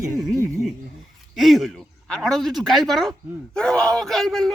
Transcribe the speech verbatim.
এই হলো আর ওরা যদি একটু গাল পারো গাল পারলো